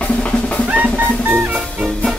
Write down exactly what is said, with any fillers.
(no speech)